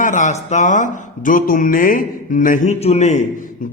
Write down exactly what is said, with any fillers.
रास्ता जो तुमने नहीं चुने।